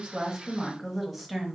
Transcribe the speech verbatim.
last remark a little sternly.